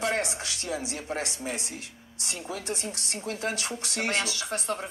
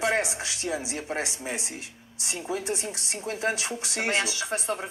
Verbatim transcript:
aparece Cristianos e aparece Messi, cinquenta, cinquenta anos se for preciso. Também achas que vai sobreviver?